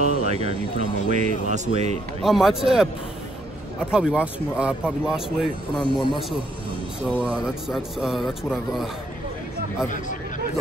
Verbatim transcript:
Like, have you put on more weight, lost weight? Um, I'd say I, I probably lost more. Uh, probably lost weight, put on more muscle. So uh, that's that's uh, that's what I've uh, I've.